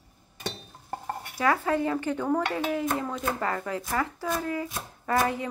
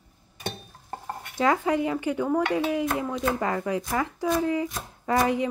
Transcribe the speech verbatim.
جعفری هم که دو مدله، یه مدل برگای پهن داره و یه